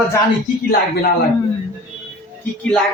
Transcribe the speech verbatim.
জানি কি কি লাগবে না লাগবে, কি কি লাগবে